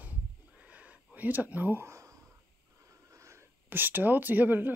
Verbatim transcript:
hoe heet dat nou? Besteld. Die hebben